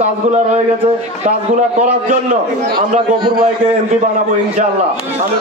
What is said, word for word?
কাজগুলা রয়ে গেছে, কাজগুলা করার জন্য আমরা গফুর ভাইকে এমপি বানাবো ইনশাআল্লাহ।